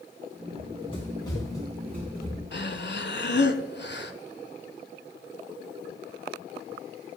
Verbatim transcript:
(no speech)